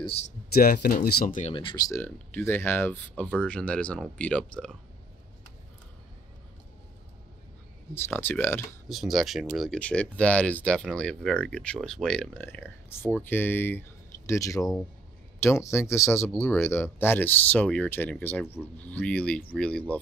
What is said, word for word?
It's definitely something I'm interested in. Do they have a version that isn't all beat up though? It's not too bad. This one's actually in really good shape. That is definitely a very good choice. Wait a minute here. four K digital. Don't think this has a Blu-ray though. That is so irritating because I would really, really love